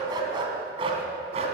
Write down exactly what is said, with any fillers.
(no speech)